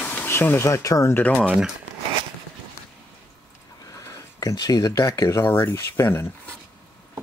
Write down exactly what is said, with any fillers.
As soon as I turned it on, you can see the deck is already spinning.